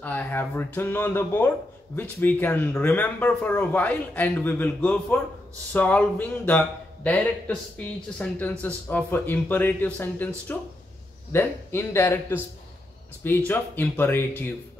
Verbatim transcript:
I have written on the board, which we can remember for a while, and we will go for solving the direct speech sentences of an imperative sentence to then indirect speech of imperative.